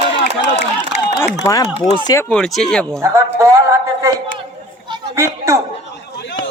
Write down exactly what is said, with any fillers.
বসে পড়ছে যে বল।